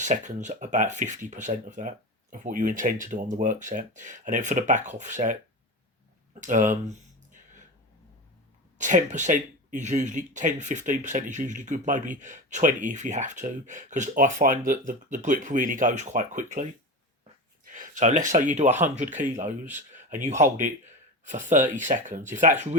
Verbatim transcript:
seconds, about fifty percent of that, of what you intend to do on the work set. And then for the back offset, um, ten percent is usually, ten, fifteen percent is usually good, maybe twenty if you have to, because I find that the, the grip really goes quite quickly. So let's say you do one hundred kilos and you hold it for thirty seconds. If that's really